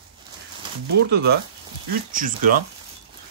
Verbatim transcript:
Burada da üç yüz gram